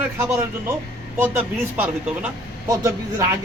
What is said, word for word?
খাবারের জন্য পদ্মা ব্রিজ পার হইতে হবে না, পদ্মা ব্রিজের আগে